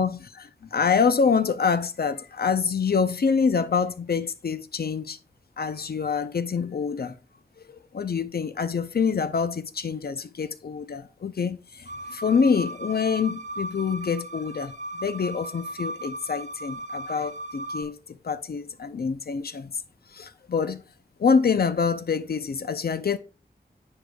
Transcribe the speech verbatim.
I also want to ask that as your feelings about birthdays change as you are getting older, what do you think? As your feelings about it change as you get older? Okay. For me, when people get older, birthday often feel exciting about the gifts, the parties, and the intentions. But one thing about birthdays is as you are get